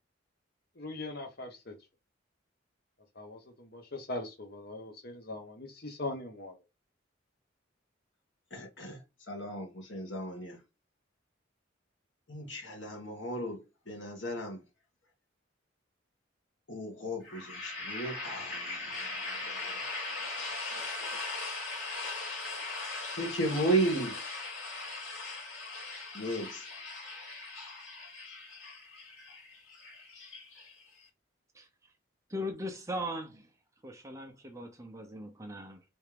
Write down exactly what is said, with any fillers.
روی یه نفر ست شد. پس حواستون باشه سر صحبت آقای حسین زمانی سی ثانیه معارف. سلام، حسین زمانی هم. این کلمه ها رو به نظرم اوقاب گذاشتن. تو که مایی نیست. درود دوستان، خوشحالم که باهاتون بازی میکنم.